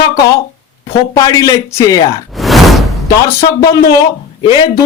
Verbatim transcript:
ଫୋପାଡ଼ିଲେ chair. ଦର୍ଶକ ବନ୍ଧୁ ଏ